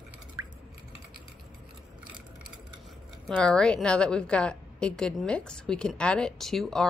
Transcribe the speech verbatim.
All right, now that we've got a good mix, we can add it to our